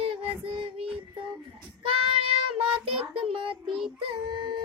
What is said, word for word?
वजवी तो काळ्या मातीत मातीत